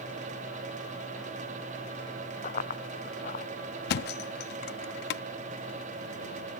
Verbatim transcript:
(no speech)